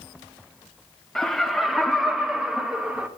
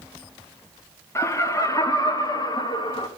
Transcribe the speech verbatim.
(no speech)